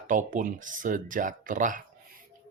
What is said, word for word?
ataupun sejahtera.